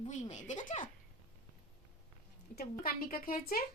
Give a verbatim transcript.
বুই মেয়ে দেখেছ? এটা কান্ডিকা খেয়েছে।